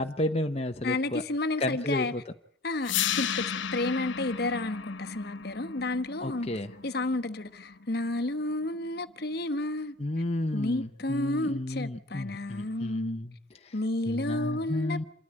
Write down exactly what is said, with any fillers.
దానిపైనే ఉన్నాయి అసలెక్కువ. నాకి సినిమా నేమ్ కన్‌ఫ్యూజ్ సరిగ్గా అయిపోతా. ఆ! గుర్తుకొచ్చింది. 'ప్రేమ అంటే ఇదేరా' అనుకుంటా సినిమా పేరు. దాంట్లో ఓకే. ఈ సాంగ్ ఉంటది చూడు. నాలో ఉన్న ప్రేమ హ్మ్. నీతో హ్మ్. హ్మ్. చెప్పనా, హ్మ్. నీలో ఉన్న నా